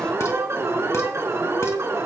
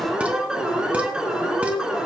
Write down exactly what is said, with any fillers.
(no speech)